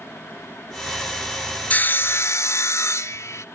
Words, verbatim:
(no speech)